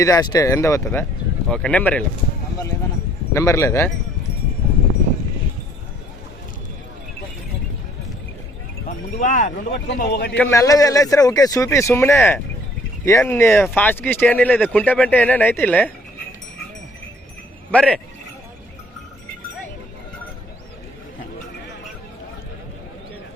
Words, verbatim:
ఇది అష్టే ఎంత అవుతుందా? ఓకే, నెంబర్ ಇಲ್ಲ నెంబర్ లేదా? మెల్లగా వెళ్ళేసరా ఓకే చూపి సుಮ್ಮನೆ ಏನು ಫಾಸ್ಟ್ ಗೀಸ್ಟ್ ಏನಿಲ್ಲ. ಇದು ಕುಂಟೆ ಬೆಂಟೆ ಏನೇನು ಐತಿಲ್ಲ ಬರ್ರಿ.